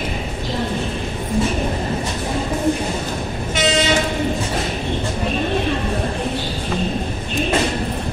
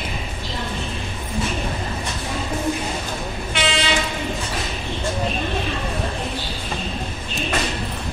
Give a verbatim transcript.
(no speech)